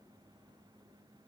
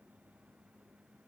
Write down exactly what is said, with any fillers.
(no speech)